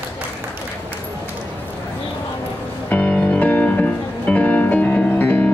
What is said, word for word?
(no speech)